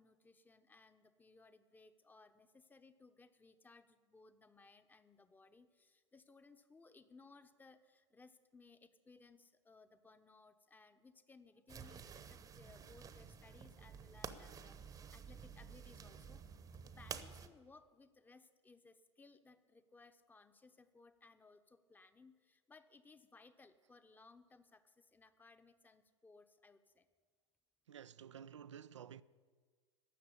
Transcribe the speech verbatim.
nutrition and the periodic breaks are necessary to get recharged both the mind and the body. The students who ignores the rest may experience uh, the burnouts and which can negatively affect their, both their studies as well as, as the athletic abilities also. Balancing work with rest is a skill that requires conscious effort and also planning, but it is vital for long term success in academics and sports, I would say. Yes, to conclude this topic,